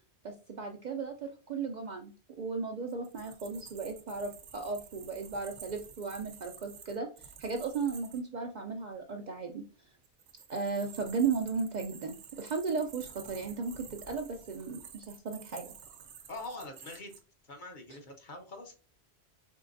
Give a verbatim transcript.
بس بعد كده بدأت أروح كل جمعة، والموضوع ضبط معايا خالص، وبقيت باعرف أقف، وبقيت باعرف ألِف وأعمل حركات كده، حاجات أصلًا أنا ما كنتش باعرف أعملها على الأرض عادي. آآ فبجد الموضوع ممتع جدًا، والحمد لله ما فيهوش خطر، يعني أنت ممكن تتقلب بس م مش هيحصل لك حاجة. اه اه انا دماغي فاهمة يجيلي فتحة وخلاص.